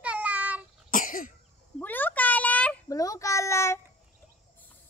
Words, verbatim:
color. Blue color. Blue color.